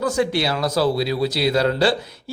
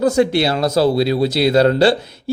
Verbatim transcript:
Set ചെയ്യാനുള്ള സൗകര്യമൊക്കെ ചെയ്തിട്ടുണ്ട്.